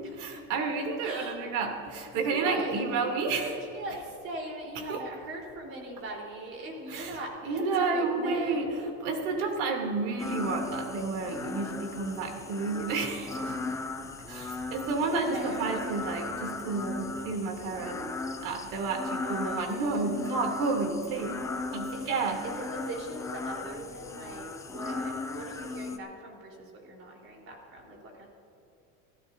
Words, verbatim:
I'm reading through what I got. So can you like email me? You can't say that you haven't heard from anybody if you're not answering. No, wait. It's the jobs that I really want that they won't usually come back to me. It's the ones that I just applied to, like, just to please my parents. That they were actually calling me like, no, you can't call me, please. I'm scared. Is a position another than like what, what are you hearing back from versus what you're not hearing back from? Like what kind of